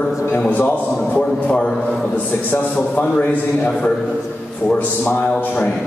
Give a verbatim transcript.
and was also an important part of the successful fundraising effort for Smile Train.